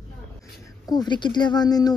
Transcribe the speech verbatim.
Коврики для ванны новые.